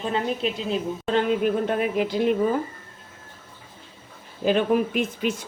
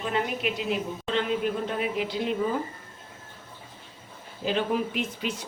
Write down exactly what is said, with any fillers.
এখন আমি কেটে নিব এখন আমি বেগুনটাকে কেটে নিব এরকম পিস পিস